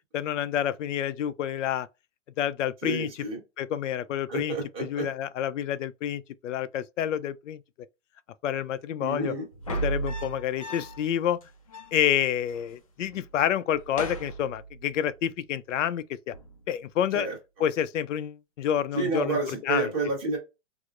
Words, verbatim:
Per non andare a finire giù quelli là dal dal Sì, sì. principe com'era quello il principe giù a alla villa del principe, là al castello del principe a fare il matrimonio, Mh-mh. mi sarebbe un po' magari eccessivo, ehm, di di fare un qualcosa che insomma che che gratifichi entrambi, che sia beh in fondo può Certo. esser sempre un giorno un Sì, no, giorno guarda, sì, poi poi importante. alla fine